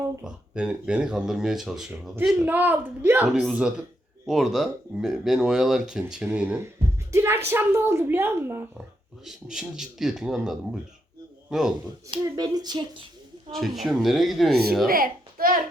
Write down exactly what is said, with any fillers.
oldu? Bak, beni, beni kandırmaya çalışıyor arkadaşlar. Dün ne oldu biliyor musun? Onu uzatıp orada beni oyalarken çeneyle. Dün akşam ne oldu biliyor musun? Şimdi, şimdi ciddiyetini anladım, buyur. Ne oldu? Şimdi beni çek. Çekiyorum. Nereye gidiyorsun ya? Şimdi dur.